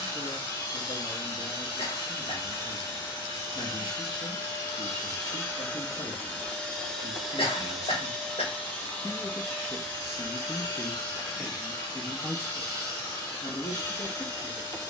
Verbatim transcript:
Hello, welcome and uh, welcome back. Uh, uh, this session is uh, shift technology is changing how the ships in countries trade in output. Uh, let's get into it.